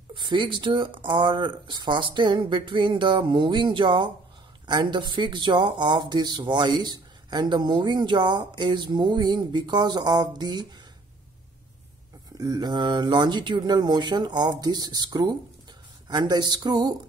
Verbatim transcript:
fixed or fastened between the moving jaw and the fixed jaw of this voice, and the moving jaw is moving because of the uh, longitudinal motion of this screw, and the screw